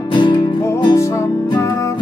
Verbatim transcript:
(no speech)